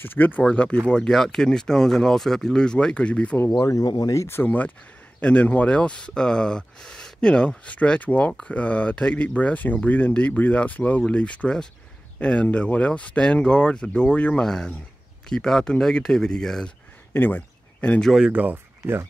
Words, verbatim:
It's good for us to help you avoid gout, kidney stones, and also help you lose weight because you'll be full of water and you won't want to eat so much. And then what else? Uh, you know, stretch, walk, uh, take deep breaths. You know, breathe in deep, breathe out slow, relieve stress. And uh, what else? Stand guard at the door of your mind. Keep out the negativity, guys. Anyway, and enjoy your golf. Yeah.